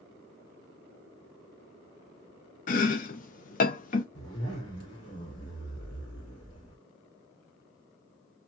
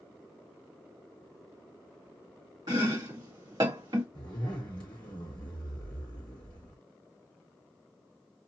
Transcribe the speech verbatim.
(no speech)